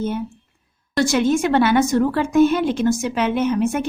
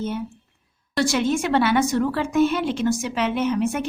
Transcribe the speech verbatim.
है। तो चलिए इसे बनाना शुरू करते हैं, लेकिन उससे पहले हमेशा की